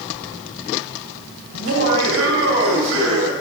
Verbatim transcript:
(no speech)